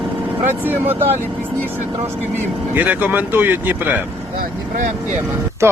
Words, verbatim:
Працюємо далі, пізніше трошки вімкнемо. І рекомендую Дніпрем. Так, Дніпрем тема.